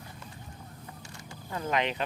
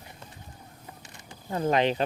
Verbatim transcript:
อะไรครับ